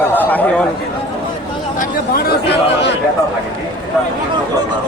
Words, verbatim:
Sahiwal